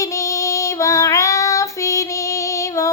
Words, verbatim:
وعافني